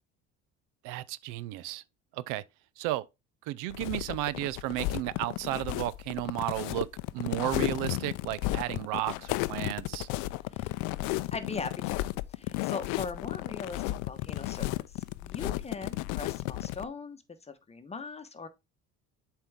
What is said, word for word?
That's genius. Okay. So, could you give me some ideas for making the outside of the volcano model look more realistic, like adding rocks or plants? I'd be happy to. So, for a more realistic volcano surface, you can press small stones, bits of green moss, or